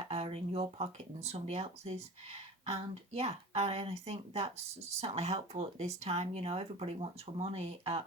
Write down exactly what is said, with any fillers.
are in your pocket than somebody else's. And yeah, and I think that's certainly helpful at this time. You know, everybody wants more money, uh,